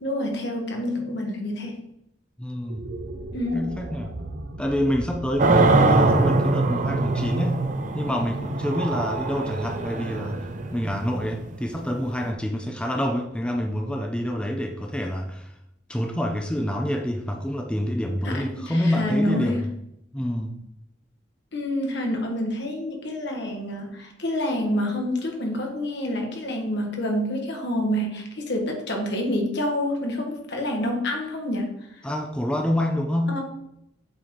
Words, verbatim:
Đúng rồi, theo cảm nhận của mình là như thế. Ừm, cách Ừm. phách nhỉ? Tại vì mình sắp tới có du lịch cái đợt mùa hai tháng chín ấy, nhưng mà mình cũng chưa biết là đi đâu chẳng hạn, tại vì, ờ, mình ở Hà Nội ấy, thì sắp tới mùng hai tháng chín nó sẽ khá là đông ấy, thành ra mình muốn, gọi là, đi đâu đấy để có thể là trốn khỏi cái sự náo nhiệt đi, và cũng là tìm địa điểm mới. Thì Tại không biết bạn Hà thấy địa điểm Nội ừm. Ừm, Hà Nội mình thấy những cái làng, ờ, cái làng mà hôm trước mình có nghe là cái làng mà gần với cái hồ mà cái sự tích Trọng Thủy Mỹ Châu, mình không phải làng Đông Anh hông nhỉ? À, Cổ Loa Đông Anh, đúng không? Ờ.